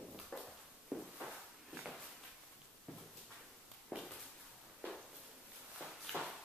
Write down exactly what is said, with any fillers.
(no speech)